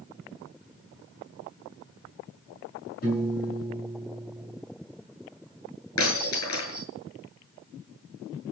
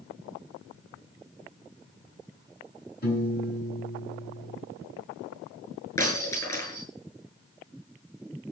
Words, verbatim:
(no speech)